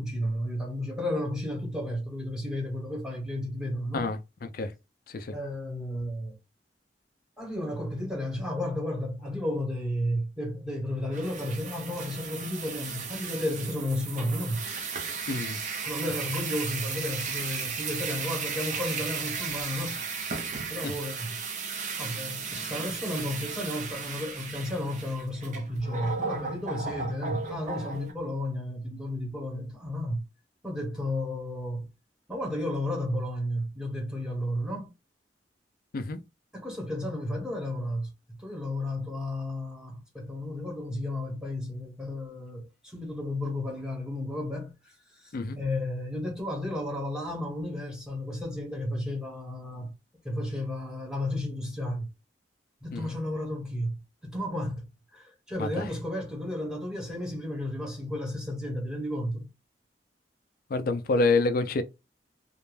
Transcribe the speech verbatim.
cucina, no? Aiutavo in cucina, però era una cucina tutto aperto, dove, dove si vede quello che fai, i clienti ti vedono, no? Ah, ok, sì, sì. Eh, arriva una coppia di italiani, dice, ah guarda, guarda, arriva uno dei, dei, dei proprietari del locale, dice, ah guarda, sono tutti italiani, fammi vedere che sono musulmani, no? Mm. Non era orgoglioso, guarda, vedere, gli italiani, guarda, abbiamo qua un italiano musulmano, no? Però voi, vabbè, questa persona non più anzianotta, perché anzianotta è una persona un po' più giovane, vabbè, di dove siete? Ah, noi siamo di Bologna, dintorni di Bologna, ah no, ho detto, ma guarda che io ho lavorato a Bologna, gli ho detto io a loro, no? Mhm. E questo Pianzano mi fa, dove hai lavorato? Ho detto, io ho lavorato a... Aspetta, non ricordo come si chiamava il paese, eh, subito dopo Borgo Panigale, comunque vabbè. Mhm. Eh, gli ho detto, guarda, io lavoravo alla Ama Universal, questa azienda che faceva, che faceva lavatrici industriali. Ho detto, ma ci Mm. ho lavorato anch'io. Ho detto, ma quanto? Cioè, Ma praticamente ho dai, scoperto che lui era andato via sei mesi prima che io arrivassi in quella stessa azienda, ti rendi conto? guarda un po' le, le conce-